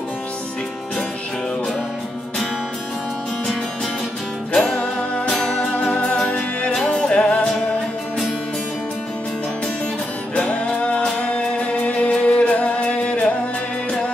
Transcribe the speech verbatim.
всегда жила.